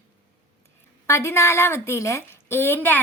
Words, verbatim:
പതിനാലാമത്തേല് എന്റെ